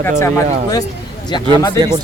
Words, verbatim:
কাছে আমার রিকোয়েস্ট যে আমাদের